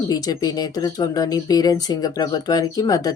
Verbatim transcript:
BJP నేతృత్వంలోని బీరేన్ సింగ్ ప్రభుత్వానికి మద్దతు